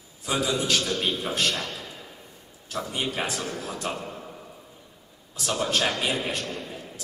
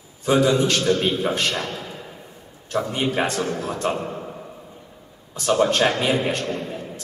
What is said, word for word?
Földön nincs több éklakság, csak népgázoló hatalom. A szabadság mérges gond lett.